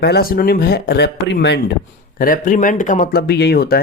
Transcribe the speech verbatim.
पहला सिनोनिम है रेप्रीमेंड। रेप्रीमेंड का मतलब भी यही होता है